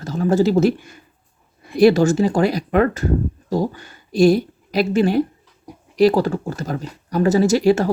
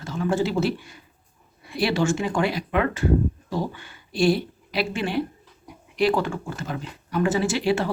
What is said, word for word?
তাহলে আমরা যদি বলি এ দশ দিনে করে এক পার্ট, তো এ একদিনে এ কতটুকু করতে পারবে? আমরা জানি যে এ তাহলে